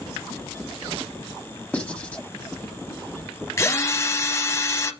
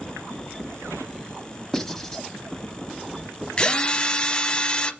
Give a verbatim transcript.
(no speech)